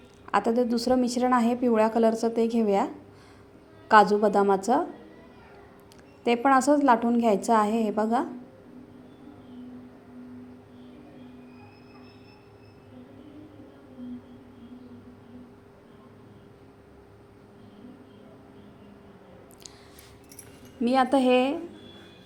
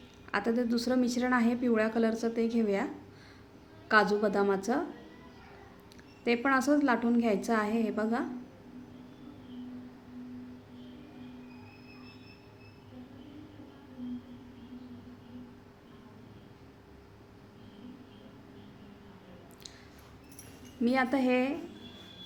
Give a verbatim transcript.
आता ते दुसरं मिश्रण आहे पिवळ्या कलरचं, ते घेऊया काजू बदामाचं. ते पण असंच लाटून घ्यायचं आहे. हे बघा, मी आता हे